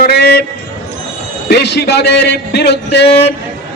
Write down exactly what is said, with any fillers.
পেশিবাদের বিরুদ্ধে